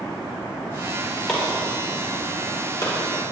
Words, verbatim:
(no speech)